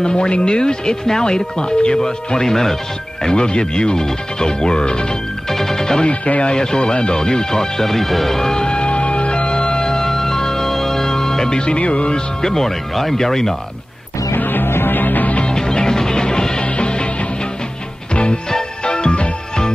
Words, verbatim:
In the morning news, it's now eight o'clock. Give us twenty minutes, and we'll give you the world. W K I S Orlando, News Talk seventy-four. N B C News, good morning. I'm Gary Nahn.